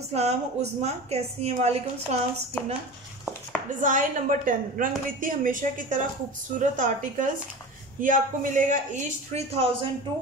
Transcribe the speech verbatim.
अस्सलाम उज़मा, कैसी हैं? वालेकुम सलाम सकीना। डिज़ाइन नंबर टेन, रंगवीती हमेशा की तरह खूबसूरत आर्टिकल्स। ये आपको मिलेगा ईच थ्री थाउजेंड टू